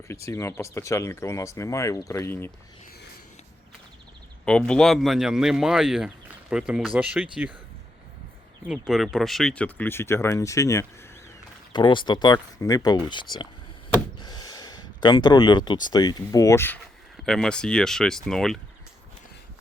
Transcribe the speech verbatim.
Офіційного постачальника у нас немає в Україні. Обладнання немає, тому зашить їх, ну, перепрошить, відключити ограничення просто так не вийде. Контролер тут стоїть Bosch эм эс и шість ноль.